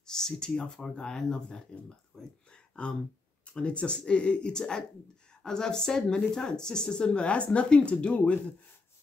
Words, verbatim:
City of our God. I love that hymn, by the way. Um, and it's just, it, it's, as I've said many times, sisters and brothers, it has nothing to do with